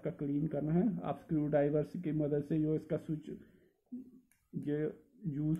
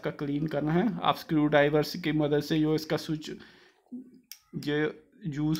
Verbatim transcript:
का क्लीन करना है। आप स्क्रू ड्राइवर की मदद से जो इसका स्विच जो यूज